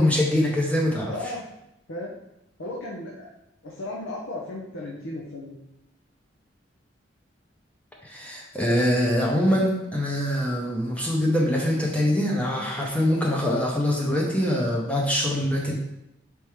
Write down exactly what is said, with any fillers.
مشجعينك ازاي ما تعرفش؟ فاهم؟ فهو كان الصراحه من اقوى افلام تارنتينو الفيلم ده. آه عموما انا مبسوط جدا بالافلام التانية دي. انا حرفيا ممكن أخ- اخلص دلوقتي، آه بعد الشغل دلوقتي